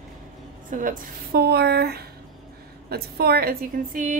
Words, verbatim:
So that's four. That's four, as you can see.